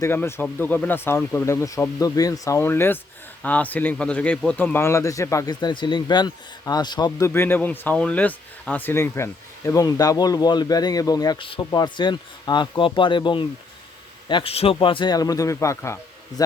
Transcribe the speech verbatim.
থেকে আপনি শব্দ করবেন না, সাউন্ড করবেন না, একদম শব্দবিহীন সাউন্ডলেস সিলিং ফ্যান। দর্শক এই প্রথম বাংলাদেশে পাকিস্তানি সিলিং ফ্যান শব্দবিহীন এবং সাউন্ডলেস সিলিং ফ্যান এবং ডাবল বল বেয়ারিং এবং একশো পার্সেন্ট কপার এবং একশো পার্সেন্ট অ্যালুমিনিয়ামের পাখা।